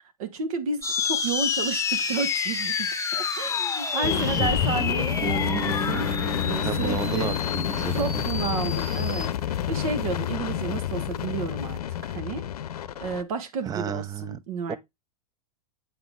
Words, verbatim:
E, çünkü biz çok yoğun çalıştık dört yıl. Her sene dershaneye gidiyorduk. Eee, Ha, bunaldın sürekli artık İngilizceden. çok bunaldım, evet. Ve şey diyordum, "İngilizceyi nasıl olsa biliyorum artık, hani, eee, başka bir dil olsun." Ha, o Üniver